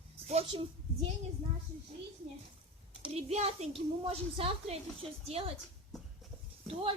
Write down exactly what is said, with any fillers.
В общем, день из нашей жизни. Ребятоньки, мы можем завтра это все сделать. Только